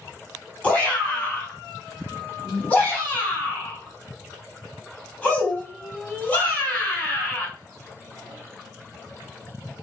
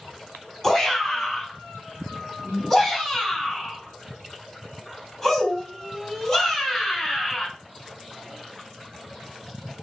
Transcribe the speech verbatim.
(no speech)